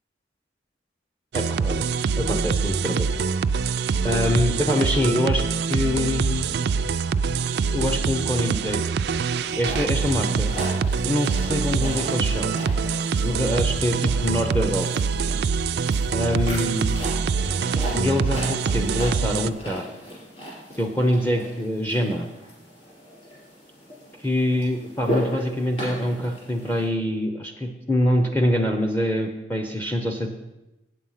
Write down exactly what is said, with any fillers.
É pá, acontece muito também. Um, epá, mas sim, eu acho que eu acho que o código de esta, esta marca, eu não sei de onde é que eles são, mas acho que é tipo Norte da Europa. Um, e eles há pouco tempo lançaram um carro, que é o Koenigsegg Gemma, que pá, muito basicamente é um carro que tem para aí, acho que não te quero enganar, mas é para aí seiscentos ou